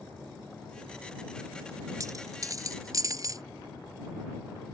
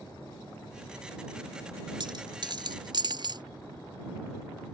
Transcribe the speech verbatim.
(no speech)